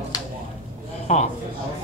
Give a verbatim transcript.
Huh.